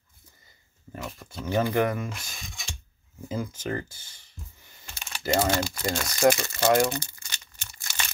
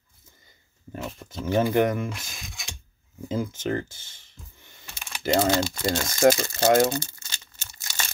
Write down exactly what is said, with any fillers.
Now I'll put some gun guns, inserts down in a separate pile.